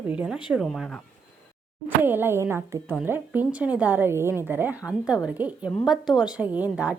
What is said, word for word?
ವಿಡಿಯೋನ ಶುರು ಮಾಡೋಣ. ಮುಂಚೆ ಎಲ್ಲ ಏನಾಗ್ತಿತ್ತು ಅಂದರೆ ಪಿಂಚಣಿದಾರರು ಏನಿದ್ದಾರೆ ಅಂಥವ್ರಿಗೆ ಎಂಬತ್ತು ವರ್ಷ ಏನು ದಾಟಿ